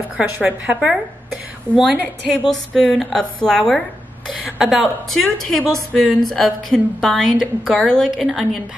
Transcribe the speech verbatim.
crushed red pepper, one tablespoon of flour, about two tablespoons of combined garlic and onion powder,